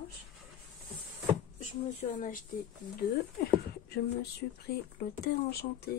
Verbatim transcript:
Je me suis en acheté deux. Je me suis pris le thé enchanté